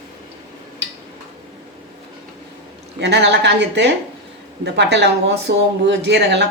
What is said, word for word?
எண்ணெய் நல்லா காஞ்சிட்டு இந்த பட்டை லவங்கம் சோம்பு ஜீரகம்லாம்